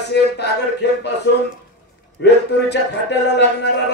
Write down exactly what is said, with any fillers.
तागडखेड पासून वेलतुरीच्या फाट्याला लागणारा